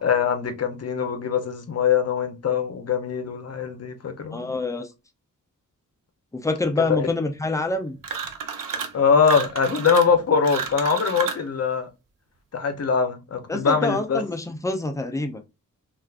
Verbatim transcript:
آه، عندي كانتين وبجيب ازاز ميه انا وانت وجميل والعيال دي فاكره. اه يا اسطى. وفاكر بقى كانت لما كنا بنحيي العلم. اه انا كنت دايما بقف وراك، انا عمري ما قلت ال- تحية العمل، انا يا كنت اسطى انت بعمل اصلا بس. مش حافظها تقريبا.